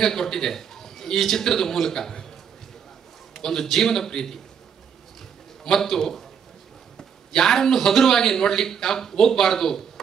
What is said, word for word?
ಕೊಟ್ಟಿದೆ ಈ ಚಿತ್ರದ ಮೂಲಕ ಒಂದು ಜೀವನ ಪ್ರೀತಿ ಮತ್ತು ಯಾರನ್ನು ಹಗುರವಾಗಿ ನೋಡ್ಲಿಕ್ಕೆ ಹೋಗಬಾರದು